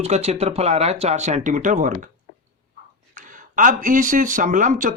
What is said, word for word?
उसका क्षेत्रफल आ रहा है चार सेंटीमीटर वर्ग। अब इस समलंब